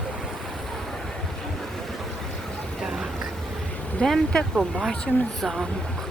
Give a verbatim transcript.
Так, йдемте, побачимо замок.